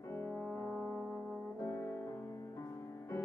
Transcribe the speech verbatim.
(no speech)